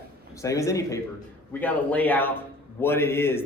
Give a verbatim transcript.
Same as any paper. We got to lay out what it is